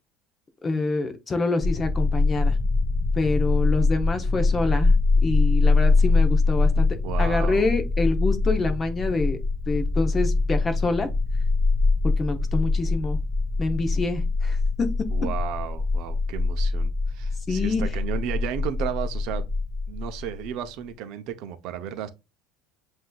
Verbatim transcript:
Eh, solo los hice acompañada, pero los demás fue sola y la verdad sí me gustó bastante. Wow. Agarré el gusto y la maña de, de entonces viajar sola porque me gustó muchísimo. Me envicié. Wow, wow, qué emoción. Sí, Sí, está cañón. Y allá encontrabas, o sea, no sé, ibas únicamente como para ver las